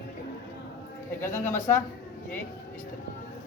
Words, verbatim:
Ganun ka masa? Okay.